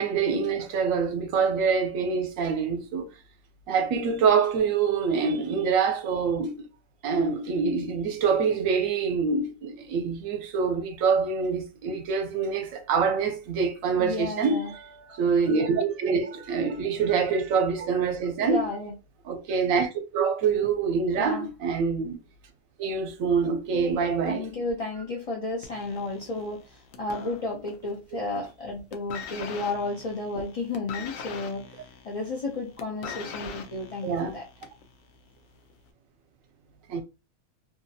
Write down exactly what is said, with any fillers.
and the inner struggles because their pain is silent. So happy to talk to you, um, Indra. So um, i- i- this topic is very um, huge. So we talk in this in details in next our next day Yeah, conversation. yeah, So yeah, we, can, uh, we should have to stop this conversation. yeah, yeah, Okay, nice to talk to you, Indra, yeah. and see you soon. Okay, bye bye. Thank you, thank you for this, and also a good topic to uh, uh, to okay, you are also the working woman, so uh, this is a good conversation with you. Thank you for Yeah, that. thank